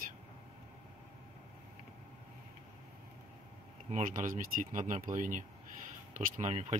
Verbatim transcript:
Можно разместить на одной половине то, что нам необходимо.